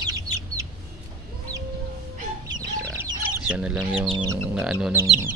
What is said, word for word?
Siya na lang yung ano ng